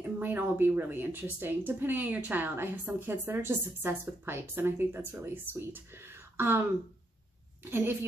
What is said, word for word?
It might all be really interesting, depending on your child. I have some kids that are just obsessed with pipes, and I think that's really sweet. Um, and if you